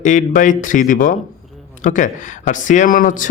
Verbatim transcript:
Eight by three দিব। ওকে, আর C এর মান হচ্ছে